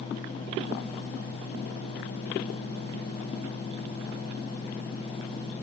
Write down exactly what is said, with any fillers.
(no speech)